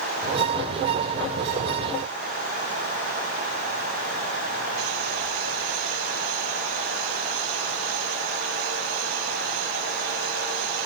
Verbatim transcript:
(no speech)